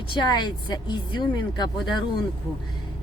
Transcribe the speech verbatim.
Включається ізюмінка подарунку.